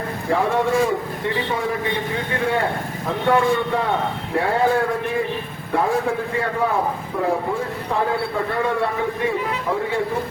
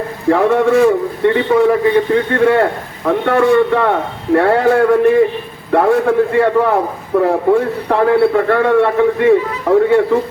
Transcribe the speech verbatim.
ಯಾವ್ದಾದ್ರು ಟಿಡಿಪಿ ಇಲಾಖೆಗೆ ತಿಳಿಸಿದ್ರೆ ಅಂತವ್ರ ವಿರುದ್ಧ ನ್ಯಾಯಾಲಯದಲ್ಲಿ ದಾವೆ ಸಲ್ಲಿಸಿ ಅಥವಾ ಪೊಲೀಸ್ ಠಾಣೆಯಲ್ಲಿ ಪ್ರಕರಣ ದಾಖಲಿಸಿ ಅವರಿಗೆ ಸೂಕ್ತ